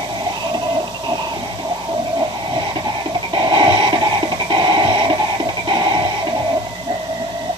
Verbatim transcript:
(no speech)